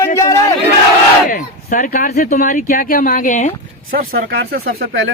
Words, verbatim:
सरकार से तुम्हारी क्या क्या मांगे हैं? सर सरकार से सबसे पहले